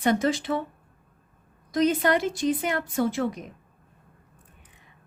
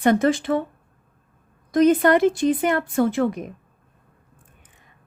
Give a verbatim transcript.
संतुष्ट हो तो ये सारी चीज़ें आप सोचोगे।